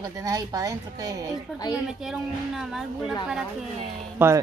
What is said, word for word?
Lo que tenés ahí para adentro, ¿qué es? Es porque ahí me metieron una válvula para que... Para...